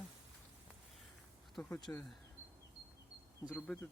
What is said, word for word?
Хто хоче зробити